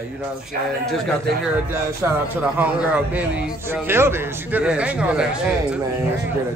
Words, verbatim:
You know what I'm saying? Just got to hear that. Shout out to the homegirl, Billy. She killed it. She did yeah, her thing on that shit, too. Man. She did a